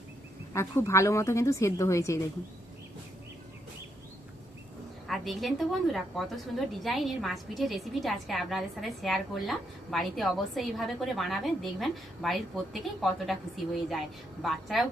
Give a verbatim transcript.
আর খুব ভালো মতো কিন্তু সেদ্ধ হয়েছে দেখুন। আর দেখলেন তো বন্ধুরা কত সুন্দর ডিজাইনের মাছ পিঠের রেসিপিটা আজকে আপনাদের সাথে শেয়ার করলাম। বাড়িতে অবশ্যই এইভাবে করে বানাবেন, দেখবেন বাড়ির প্রত্যেকেই কতটা খুশি হয়ে যায়। বাচ্চারাও